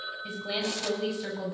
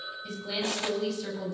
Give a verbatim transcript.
His glance slowly circled